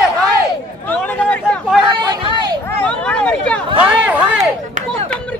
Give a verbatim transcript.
हाय हाय